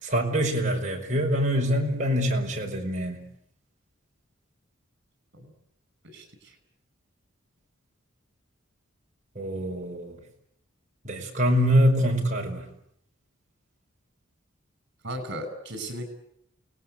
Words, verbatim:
farklı şeyler de yapıyor. Ben o yüzden ben de Şanlışer dedim yani. Beşlik. Oo. Defkan mı, Kontkar mı? Kanka kesinlikle